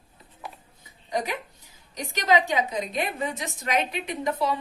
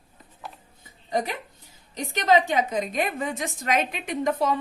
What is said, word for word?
okay, इसके बाद क्या करेंगे, will just right it in the form